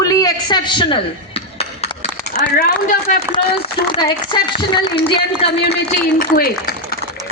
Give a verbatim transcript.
truly exceptional. A round of applause to the exceptional Indian community in Kuwait.